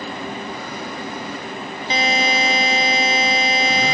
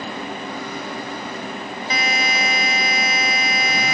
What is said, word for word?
(no speech)